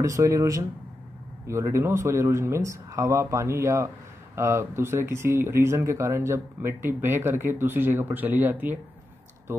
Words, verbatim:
What is soil erosion? You already know soil erosion means हवा, पानी या दूसरे किसी रीज़न के कारण जब मिट्टी बह करके दूसरी जगह पर चली जाती है तो